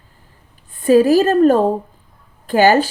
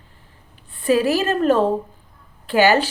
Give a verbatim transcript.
శరీరంలో కాల్షియం